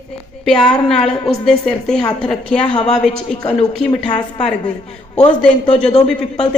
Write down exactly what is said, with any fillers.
ਪਿਆਰ ਨਾਲ ਉਸ ਦੇ ਸਿਰ ਤੇ ਹੱਥ ਰੱਖਿਆ, ਹਵਾ ਵਿੱਚ ਇੱਕ ਅਨੋਖੀ ਮਿਠਾਸ ਭਰ ਗਈ। ਉਸ ਦਿਨ ਤੋਂ ਜਦੋਂ ਵੀ ਪਿੱਪਲ ਤੇ